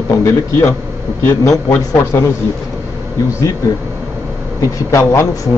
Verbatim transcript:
o botão dele aqui, ó, porque não pode forçar no zíper. E o zíper tem que ficar lá no fundo.